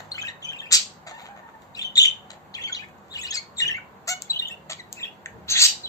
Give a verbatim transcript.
(no speech)